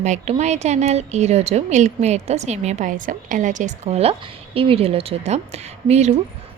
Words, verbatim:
Back to my channel. ఈరోజు milk మేడ్తో సేమియా పాయసం ఎలా చేసుకోవాలో ఈ వీడియోలో చూద్దాం. మీరు